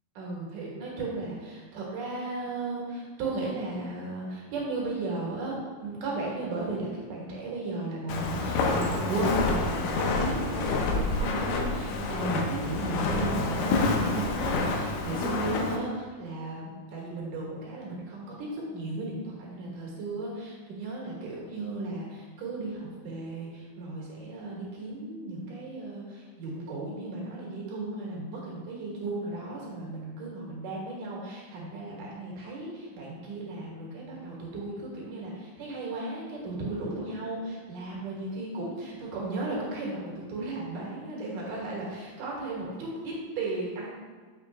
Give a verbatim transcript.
Ừ, thì nói chung là thật ra, ơ, tui nghĩ là giống như bây giờ á, ừm, có vẻ như bởi vì là các bạn trẻ bây giờ là một Ngày xưa á là tại vì mình được một cái là mình không có tiếp xúc nhiều với điện thoại, nên là thời xưa á, tui nhớ là, kiểu như là, cứ đi học về rồi sẽ, ơ, đi kiếm những cái, ơ, dụng cụ giống như bà nói là dây thun hay là mất hay một cái dây thun nào đó, xong rồi mình cứ ngồi mình đan với nhau. Thành ra là bạn này thấy bạn kia làm rồi cái bắt đầu tụi tui cứ, kiểu như là, thấy hay quá, cái tụi tui rủ nhau làm, rồi nhiều khi cũng tôi còn nhớ là có cái đợt mà tụi tui làm bán á để mà có thể là có thêm một chút ít tiền ăn